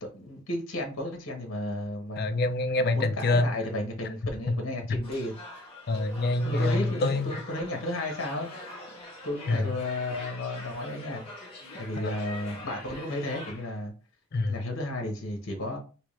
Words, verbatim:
T cái trend có cái trend gì mà mà Ờ, nghe nghe, nghe bài muốn trình cãi chưa? lại thì phải phải phải nghe phải nghe nhạc Trình đi. Ờ, nghe, Cái nghe đấy tôi tôi tôi thấy nhạc thứ hai sao ấy, tôi ừ, này tôi ờ, nói đấy này, tại vì ờ, bạn tôi cũng thấy thế, kiểu như là ừ, nhạc hiếu thứ hai thì chỉ chỉ có